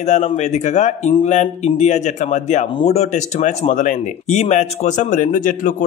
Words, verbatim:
మైదానం వేదికగా England India జట్ల మధ్య మూడో టెస్ట్ మ్యాచ్ మొదలైంది. ఈ మ్యాచ్ కోసం రెండు జట్లు